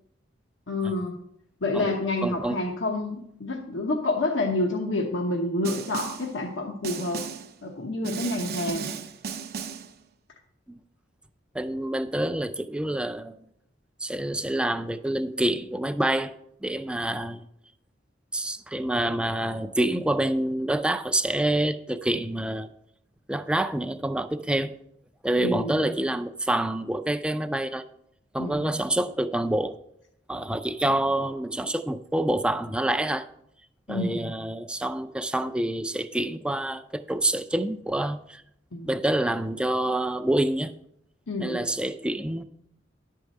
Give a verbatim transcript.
Ờ, Ừm. vậy Còn là ngành còn học còn hàng không rất giúp cậu rất là nhiều trong việc mà mình lựa chọn cái sản phẩm phù hợp, và cũng như là cái ngành hàng. bên bên tớ là chủ yếu là sẽ sẽ làm về cái linh kiện của máy bay để mà để mà mà chuyển qua bên đối tác và sẽ thực hiện mà lắp ráp những cái công đoạn tiếp theo. Tại vì bọn tớ là Ừm, chỉ làm một phần của cái cái máy bay thôi, không có, có ừm, sản xuất từ toàn bộ. Họ, họ chỉ cho mình sản xuất một số bộ phận nhỏ lẻ thôi, rồi ừm, ờ, xong xong thì sẽ chuyển qua cái trụ sở chính của ừm, bên tớ là làm cho Boeing nhé, nên là ừm. sẽ chuyển